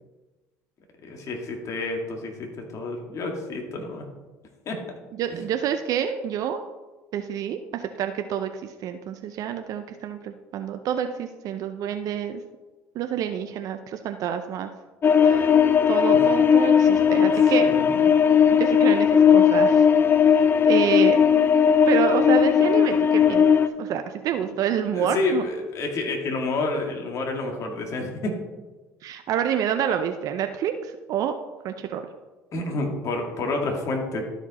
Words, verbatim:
Eh, Si existe esto, si existe todo. Yo existo nomás. Yo, yo, ¿sabes qué? Yo decidí aceptar que todo existe, entonces ya no tengo que estarme preocupando. Todo existe, los duendes, los alienígenas, los fantasmas, todo, todo, todo existe. Así que yo sí creo en esas cosas. Eh, pero, o sea, de ese anime, ¿tú qué piensas? O sea, ¿sí te gustó el humor? Sí, es que, es que el humor, el humor es lo mejor de ese. A ver, dime, ¿dónde lo viste? ¿En Netflix o Crunchyroll? Por, por otras fuentes.